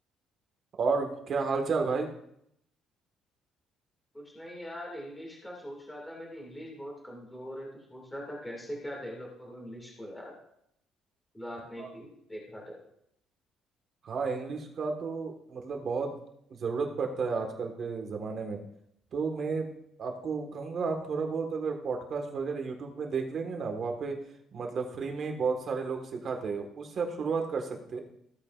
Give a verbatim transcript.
और क्या हालचाल भाई। कुछ नहीं यार, इंग्लिश का सोच रहा था। मेरी इंग्लिश बहुत कमजोर है, तो सोच रहा था कैसे क्या डेवलप करूँ इंग्लिश को यार। सुधारने की देख रहा था। हाँ, इंग्लिश का तो मतलब बहुत ज़रूरत पड़ता है आजकल के ज़माने में। तो मैं आपको कहूँगा, आप थोड़ा बहुत अगर पॉडकास्ट वगैरह यूट्यूब में देख लेंगे ना, वहाँ पे मतलब फ्री में ही बहुत सारे लोग सिखाते हैं, उससे आप शुरुआत कर सकते हैं।